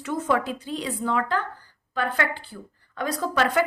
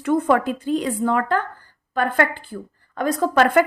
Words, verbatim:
To forty three is not a perfect cube. अब इसको perfect